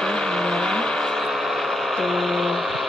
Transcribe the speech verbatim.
तो